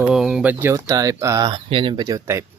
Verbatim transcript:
Yung badyaw type, ah, yan yung badyaw type.